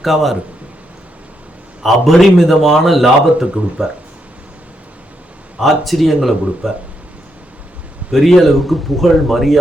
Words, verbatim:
பக்காவா இருக்கும். அபரிமிதமான லாபத்தை கொடுப்பார், ஆச்சரியங்களை கொடுப்பார், பெரிய அளவுக்கு புகழ் மரியாதை